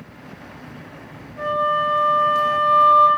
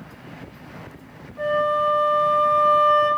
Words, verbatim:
(no speech)